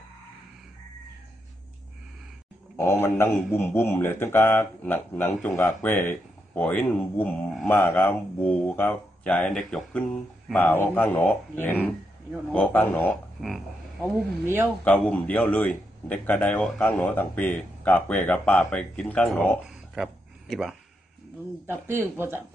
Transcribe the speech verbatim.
อ๋อมันนั่งบุ่มบุ่มเลยตั้งแต่หนังหนังจงกาเกยปล่อยบุ่มมากครับบูครับใจเด็กหยกขึ้นป่าวกลางหนอเห็นวกลางหนอเอาบุ่มเดียวกาบุ่มเดียวเลยเด็กกระไดวกลางหนอต่างปีกาเกยกับป่าไปกินกลางหนอครับคิดว่าตะกี้